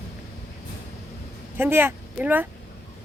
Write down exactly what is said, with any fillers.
텐디야, 일로 와.